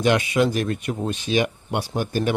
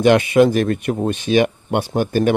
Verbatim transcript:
അഞ്ച് അക്ഷം ജപിച്ചു പൂശിയ ഭസ്മത്തിൻ്റെ